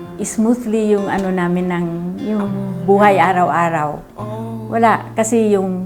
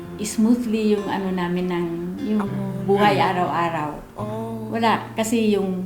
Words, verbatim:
smoothly yung ano namin ng yung buhay araw-araw. Wala kasi yung